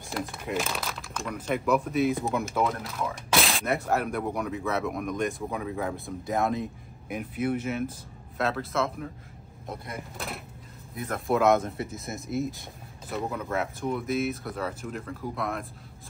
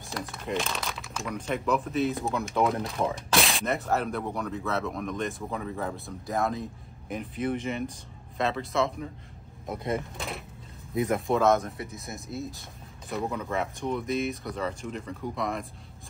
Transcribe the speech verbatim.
Sense, okay? We're going to take both of these, we're going to throw it in the cart. Next item that we're going to be grabbing on the list, we're going to be grabbing some Downy Infusions fabric softener, okay? These are four dollars and fifty cents each. So we're going to grab two of these because there are two different coupons. So